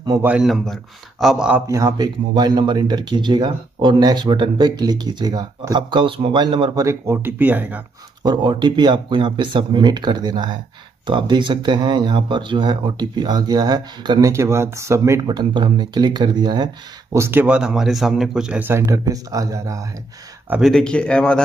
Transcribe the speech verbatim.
Mobile number. अब आप यहाँ पे एक मोबाइल नंबर इंटर कीजिएगा और नेक्स्ट बटन पे क्लिक कीजिएगा। आपका उस मोबाइल नंबर पर एक ओटीपी आएगा और ओटीपी आपको यहाँ पे सबमिट कर देना है। तो आप देख सकते हैं यहाँ पर जो है ओटीपी आ गया है। करने के बाद सबमिट बटन पर हमने क्लिक कर दिया है। उसके बाद हमारे सामने कुछ ऐसा इंटरफेस आ जा रहा है। अभी देखिए एम आधार